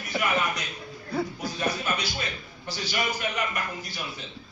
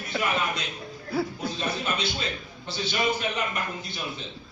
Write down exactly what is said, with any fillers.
Jean la main. Bon, c'est pas échoué. Parce que Jean fait là, par contre, qui Jean le fait.